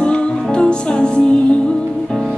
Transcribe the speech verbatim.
Tão sozinho.